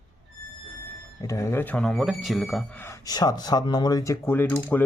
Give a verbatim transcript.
এটা হয়ে গেল ছ নম্বরের চিল্কা। সাত সাত নম্বরে দিচ্ছে কোলেরু। কোলে